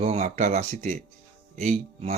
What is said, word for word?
এবং আপনার রাশিতে এই